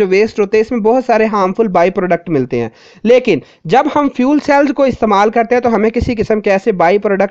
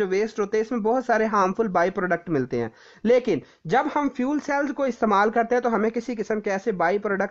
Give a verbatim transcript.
जो वेस्ट होते हैं इसमें बहुत सारे हार्मफुल बाई प्रोडक्ट मिलते हैं। लेकिन जब हम फ्यूल सेल्स को इस्तेमाल करते हैं तो हमें किसी किस्म के ऐसे बाई प्रोडक्ट